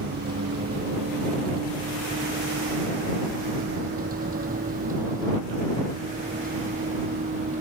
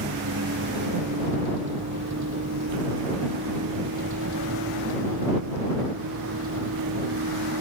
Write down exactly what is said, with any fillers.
(no speech)